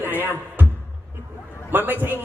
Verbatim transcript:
ไหนอ่ะมันไม่ใช่